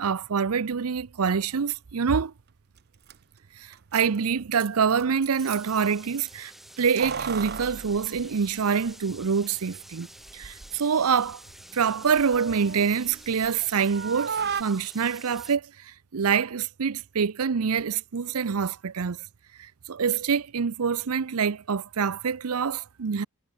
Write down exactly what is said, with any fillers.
uh, forward during coalitions, you know, I believe the government and authorities play a critical role in ensuring to road safety. So, uh, proper road maintenance, clear signboards, functional traffic, light speed breaker near schools and hospitals. So, strict enforcement like of traffic laws